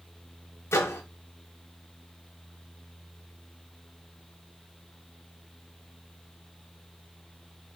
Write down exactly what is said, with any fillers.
(no speech)